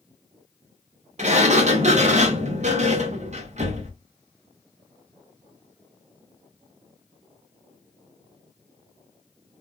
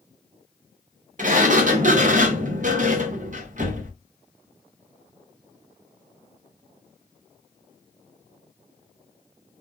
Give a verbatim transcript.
(no speech)